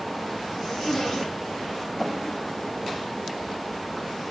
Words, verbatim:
(no speech)